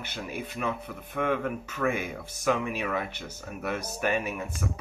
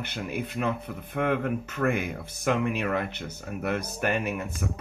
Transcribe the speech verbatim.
if not for the fervent prayer of so many righteous and those standing and supporting